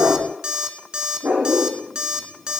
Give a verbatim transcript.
(no speech)